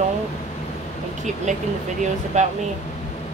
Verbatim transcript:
don't and keep making the videos about me.